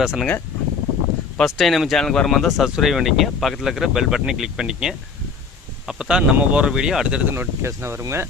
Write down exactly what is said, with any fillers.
பேசுங்க. First time நம்ம சேனலுக்கு வர மாதிரி சப்ஸ்கிரைப் பண்ணிக்கங்க, பக்கத்தில் இருக்கிற பெல் பட்டனை கிளிக் பண்ணிக்கங்க. அப்போ தான் நம்ம போகிற வீடியோ அடுத்தடுத்து நோட்டிஃபிகேஷனாக வருங்க.